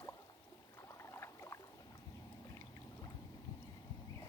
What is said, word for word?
(no speech)